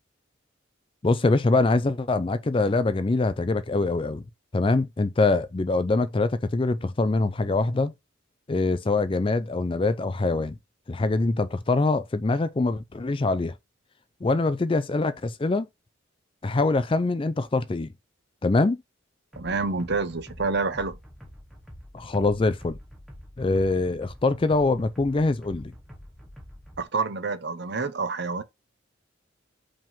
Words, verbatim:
بص يا باشا بقى، انا عايز العب معاك كده لعبه جميله هتعجبك قوي قوي قوي. تمام، انت بيبقى قدامك ثلاثة كاتيجوري بتختار منهم حاجه واحده. إيه، سواء جماد او نبات او حيوان. الحاجه دي انت بتختارها في دماغك وما بتقوليش عليها. وانا ببتدي اسالك اسئله، احاول اخمن انت اخترت ايه. تمام. تمام، ممتاز، شكلها لعبة حلوة. خلاص زي الفل. إيه، اختار كده وما تكون جاهز قول لي. اختار نبات او جماد او حيوان.